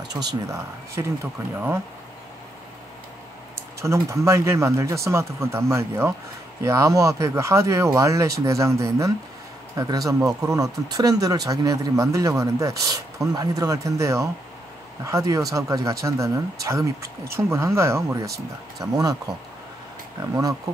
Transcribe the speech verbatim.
좋습니다. 시린 토큰이요. 전용 단말기를 만들죠. 스마트폰 단말기요. 이 암호화폐 그 하드웨어 와일렛이 내장되어 있는, 그래서 뭐 그런 어떤 트렌드를 자기네들이 만들려고 하는데 돈 많이 들어갈 텐데요. 하드웨어 사업까지 같이 한다면 자금이 충분한가요? 모르겠습니다. 자, 모나코. 모나코